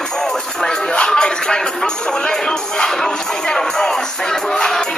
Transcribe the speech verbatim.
Always flame, yo. Haters claim to be so late. The loose thing that I'm wrong. Say what?